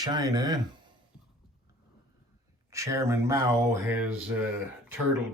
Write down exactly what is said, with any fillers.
China, Chairman Mao has uh, turtled